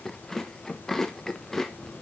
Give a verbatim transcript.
(no speech)